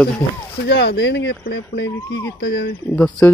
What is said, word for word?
ਸੁਝਾਅ ਦੇਣਗੇ ਆਪਣੇ ਆਪਣੇ ਵੀ ਕੀ ਕੀਤਾ ਜਾਵੇ ਦੱਸਿਓ।